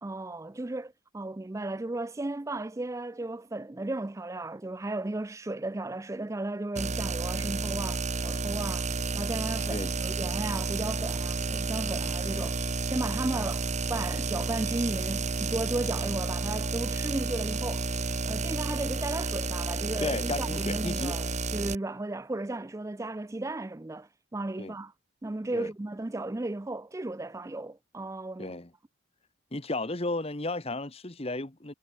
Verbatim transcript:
哦，就是哦，我明白了，就是说先放一些就是粉的这种调料儿，就是还有那个水的调料儿，水的调料儿就是酱油啊、生抽啊、老抽啊，然后再加上粉，对，比如盐呀、胡椒粉啊、五香粉啊这种，先把它们拌搅拌均匀，多多搅一会儿，把它都吃进去了以后，呃，这个还得再加点水吧，把这个对，一下子加清水一直，那个就是软和点儿，或者像你说的加个鸡蛋什么的往里一放，对那么这个时对候呢，等搅匀了以后，这时候再放油。哦，我明白。对。你搅的时候呢，你要想让它吃起来又那